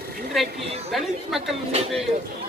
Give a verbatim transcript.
இன்றைக்கு தலித் மக்கள் மீது